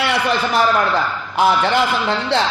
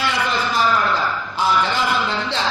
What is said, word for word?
ಸಂಹಾರ ಮಾಡಿದ. ಆ ಜರಾಸಂಧನಿಂದ